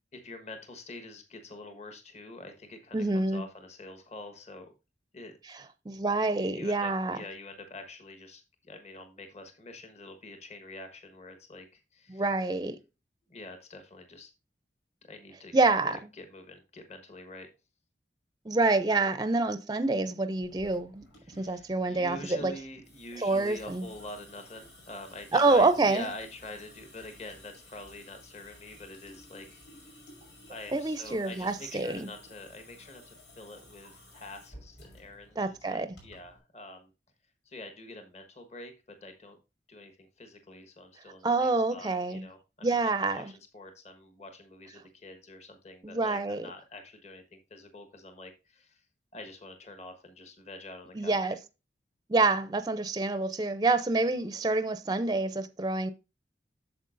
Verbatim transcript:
if your mental state is gets a little worse too, I think it kinda comes Mhm. off on a sales call, so it Right, you end up yeah. yeah, you end up actually just I mean, I'll make less commissions, it'll be a chain reaction where it's like Right. yeah, it's definitely just I need to to Yeah. get moving, get mentally right. Right, yeah, and then on Sundays, what do you do? Since that's your one day off, is it, like, Usually usually chores a and whole lot of nothing. Um, I try Oh, yeah, okay. I try to do but again, that's probably not serving me, but it is like I am At least so you're I just make sure to resting. not to I make sure not to fill it with tasks and errands and That's stuff. good. Yeah. Um, so yeah, I do get a mental break, but I don't do anything physically, so I'm still in the same Oh, spot, you okay. know. I'm wa I'm Yeah. watching sports, I'm watching movies with the kids or something, but like I'm Right. not actually doing anything physical because I'm like I just want to turn off and just veg out on the couch. Yes. Yeah, that's understandable too. Yeah, so maybe starting with Sundays of throwing